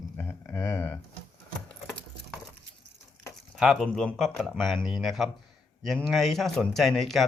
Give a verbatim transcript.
นะฮะภาพรวมๆก็ประมาณนี้นะครับยังไงถ้าสนใจในการ